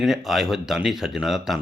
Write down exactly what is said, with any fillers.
ਜਿਹੜੇ ਆਏ ਹੋਏ ਦਾਨੀ ਸੱਜਣਾ ਦਾ ਧੰਨ